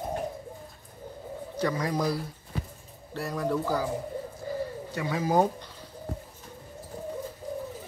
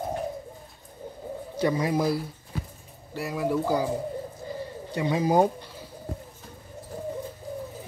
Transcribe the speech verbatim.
một trăm hai mươi đang lên đủ cầu, một trăm hai mươi mốt